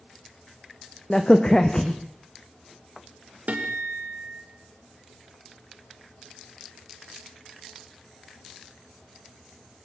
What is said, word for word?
Knuckle cracking.